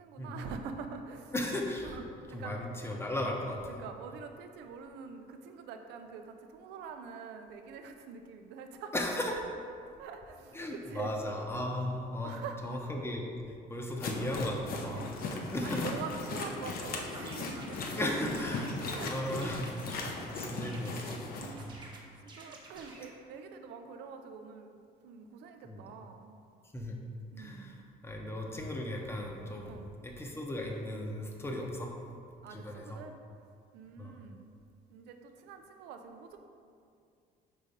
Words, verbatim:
좀 많이 튀어 날아갈 것 같아. 그러니까 어디로 튈지 모르는 그 친구도 약간 그 같이 통솔하는 애기들 같은 느낌인데 살짝. 맞아. 아, 아 정확하게 벌써 다 이해한 것 같아. 애기들도 많고 이래가지고 오늘 좀 고생했겠다. 아니 너 친구 중에 약간 좀 에피소드가 있는 스토리 없어? 아, 주변에서? 음, 어. 이제 또 친한 친구가 지금 호주